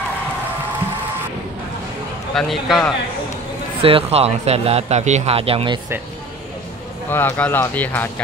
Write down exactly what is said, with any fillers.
ตอนนี้ก็ซื้อของเสร็จแล้วแต่พี่ฮาร์ดยังไม่เสร็จพวกเราก็รอพี่ฮาร์ดกัน